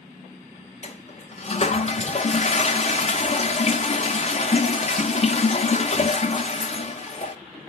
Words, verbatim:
(no speech)